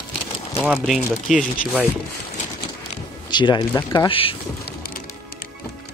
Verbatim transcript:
Então, abrindo aqui, a gente vai tirar ele da caixa.